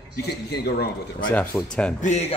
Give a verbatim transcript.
You can't, you can't go wrong with it, right? It's absolutely ten. Big